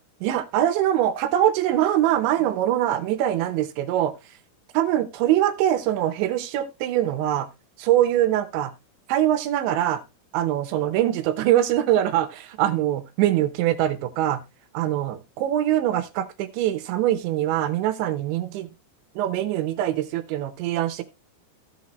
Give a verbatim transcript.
いや、私のもう片落ちでまあまあ前のものな、みたいなんですけど、多分とりわけそのヘルシオっていうのは、そういうなんか対話しながら、あの、そのレンジと対話しながら、あの、メニュー決めたりとか、あの、こういうのが比較的寒い日には皆さんに人気のメニューみたいですよっていうのを提案して